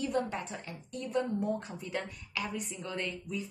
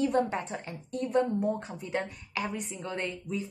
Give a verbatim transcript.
even better and even more confident every single day with